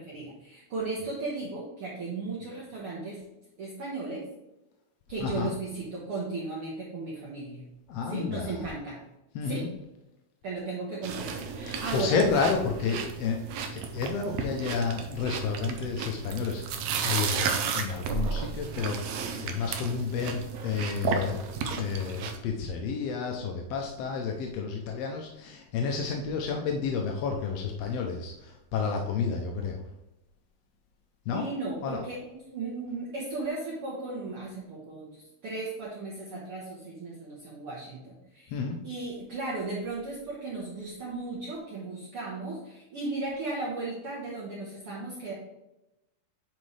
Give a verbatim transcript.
Con esto te digo que aquí hay muchos restaurantes españoles que Ajá. yo los visito continuamente con mi familia. Ah, ¿sí? Nos encanta. Uh-huh. ¿Sí? Te lo tengo que contar. Ahora, pues es raro, porque eh, es raro que haya restaurantes españoles en algunos sitios, pero es más común ver eh, eh, pizzerías o de pasta, es decir, que los italianos en ese sentido se han vendido mejor que los españoles para la comida, yo creo. ¿No? Sí, no, porque estuve hace poco, hace poco, tres, cuatro meses atrás o seis meses, no sé, en Washington. Uh-huh. Y claro, de pronto es porque nos gusta mucho, que buscamos, y mira que a la vuelta de donde nos estábamos quedando,